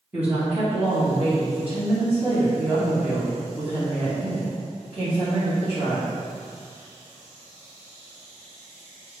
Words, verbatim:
He was not kept long waiting, for ten minutes later the automobile, with Henriette in it, came thundering up the drive.